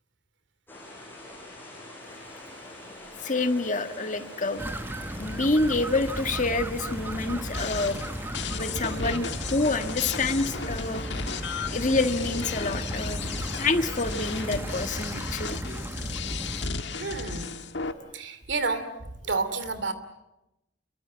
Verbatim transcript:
Same here, like uh, being able to share these moments uh, with someone who understands uh, really means a lot. Uh, thanks for being that person, actually. You know, talking about